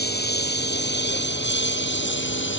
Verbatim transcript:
(no speech)